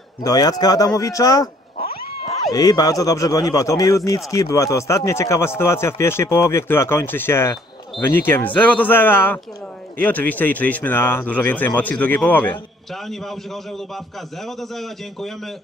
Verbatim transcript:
do Jacka Adamowicza. I bardzo dobrze goni Bartłomiej Rudnicki. Była to ostatnia ciekawa sytuacja w pierwszej połowie, która kończy się wynikiem zero do zera. I oczywiście liczyliśmy na dużo więcej emocji w drugiej połowie. Czarni Wałbrzych Orzeł Lubawka zero do zera. Dziękujemy.